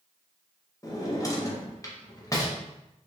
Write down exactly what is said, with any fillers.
(no speech)